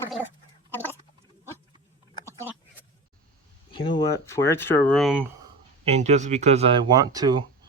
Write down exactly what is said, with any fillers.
You know what? For extra room, and just because I want to,